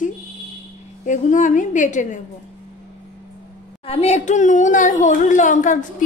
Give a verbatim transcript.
এগুলো আমি বেটে নেব। আমি একটু নুন আর হলুদ লঙ্কা